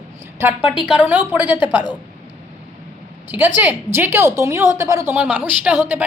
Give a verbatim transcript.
Third party কারণেও পড়ে যেতে পারো, ঠিক আছে? যে কেউ, তুমিও হতে পারো, তোমার মানুষটা হতে পারে।